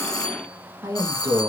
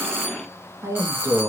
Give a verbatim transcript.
Ayan, so